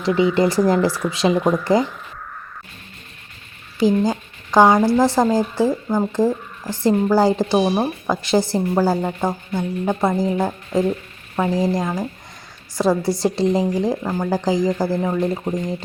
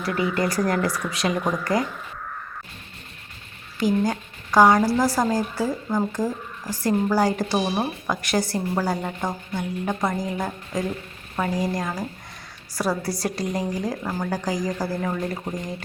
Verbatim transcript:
Details ഞാൻ ഡിസ്ക്രിപ്ഷനിൽ കൊടുക്കാം. പിന്നെ കാണുന്ന സമയത്ത് നമുക്ക് സിമ്പിളായിട്ട് തോന്നും, പക്ഷേ സിമ്പിളല്ല കേട്ടോ. നല്ല പണിയുള്ള ഒരു പണി തന്നെയാണ്. ശ്രദ്ധിച്ചിട്ടില്ലെങ്കിൽ നമ്മളുടെ കൈയൊക്കെ അതിനുള്ളിൽ കുടുങ്ങിയിട്ട്